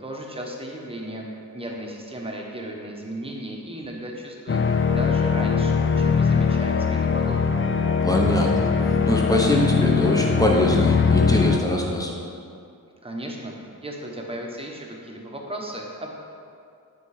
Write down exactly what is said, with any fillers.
тоже частое явление. Нервная система реагирует на изменения и иногда чувствует даже раньше, чем мы замечаем смену погоды. Понятно. Ну, спасибо тебе, это очень полезный и интересный рассказ. Конечно, если у тебя появятся еще какие-либо вопросы, об-